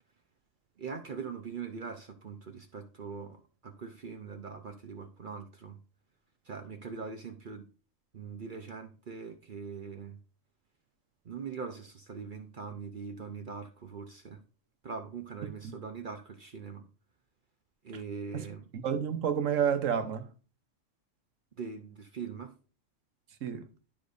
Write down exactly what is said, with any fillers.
e anche avere un'opinione diversa appunto rispetto a quel film da, da parte di qualcun altro. Cioè, mi è capitato ad esempio mh, di recente che non mi ricordo se sono stati vent'anni di Donnie Darko forse, però comunque hanno rimesso Donnie Darko al cinema. E Ricordi un po' come la trama? de- del film? Sì.